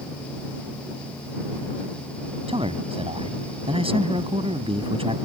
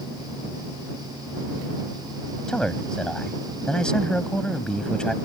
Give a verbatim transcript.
Tell her, said I, that I sent her a quarter of beef which I